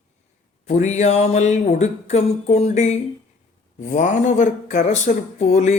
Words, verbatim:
புரியாமல் ஒடுக்கம் கொண்டே வானவர் கரசர் போலே